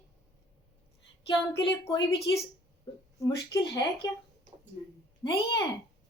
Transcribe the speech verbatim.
क्या उनके लिए कोई भी चीज मुश्किल है क्या? नहीं, नहीं है।